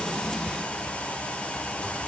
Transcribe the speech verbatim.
(no speech)